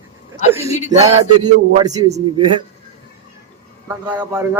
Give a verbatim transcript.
வீட்டுக்கு தெரியும் உடச்சி வச்சுக்குது நன்றாக பாருங்க.